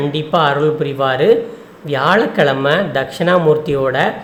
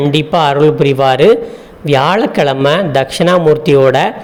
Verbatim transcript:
கண்டிப்பாக அருள் புரிவார். வியாழக்கிழமை தட்சிணாமூர்த்தியோட